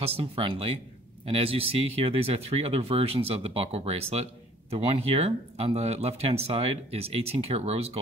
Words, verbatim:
custom friendly. And as you see here, these are three other versions of the buckle bracelet. The one here on the left-hand side is eighteen karat rose gold.